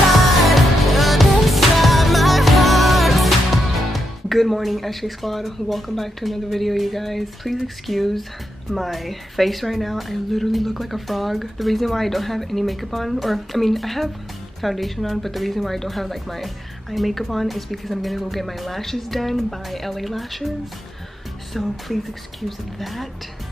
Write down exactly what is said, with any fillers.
Good morning, S J Squad. Welcome back to another video, you guys. Please excuse my face right now. I literally look like a frog. The reason why I don't have any makeup on, or I mean I have foundation on, but the reason why I don't have like my eye makeup on is because I'm gonna go get my lashes done by L A Lashes. So please excuse that.